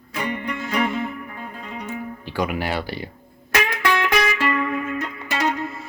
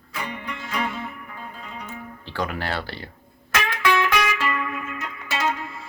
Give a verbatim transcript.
You got a nail, do you?